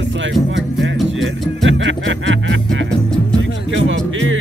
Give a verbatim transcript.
It's like, fuck that shit. You can come up here.